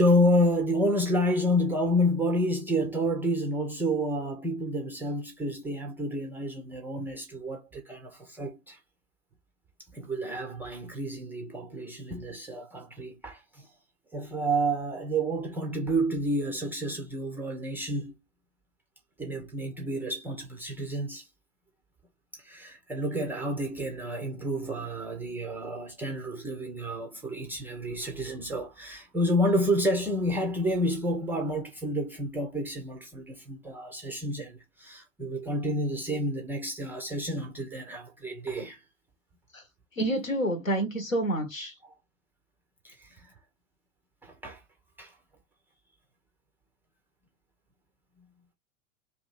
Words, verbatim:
So uh, the onus lies on the government bodies, the authorities, and also uh, people themselves, because they have to realize on their own as to what the kind of effect it will have by increasing the population in this uh, country. If uh, they want to contribute to the uh, success of the overall nation, they need need to be responsible citizens and look at how they can uh, improve uh, the uh, standard of living uh, for each and every citizen. So it was a wonderful session we had today. We spoke about multiple different topics and multiple different uh, sessions, and we will continue the same in the next uh, session. Until then, have a great day. You too. Thank you so much.